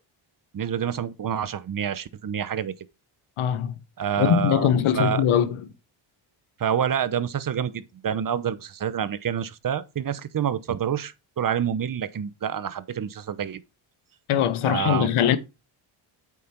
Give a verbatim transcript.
النسبه دي مثلا ممكن تكون عشرة في المية عشرين في المية حاجه زي كده. اه. ده آه كان ف مسلسل حلو قوي. فهو لا، ده مسلسل جامد جدا، ده من افضل المسلسلات الامريكيه اللي انا شفتها. في ناس كتير ما بتفضلوش، بتقول عليه ممل، لكن لا، انا حبيت المسلسل ده جدا. ايوه بصراحه اللي آه خلاني